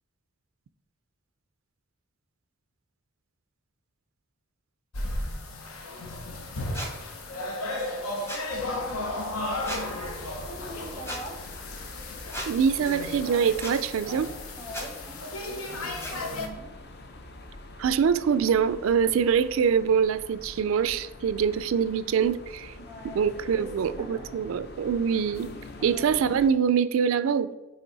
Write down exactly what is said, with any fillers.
Oui, ça va très bien. Et toi, tu vas bien? Franchement, trop bien. Euh, c'est vrai que bon, là, c'est dimanche, c'est bientôt fini le week-end. Donc, euh, bon, on retrouve. Oui. Et toi, ça va niveau météo là-bas ou?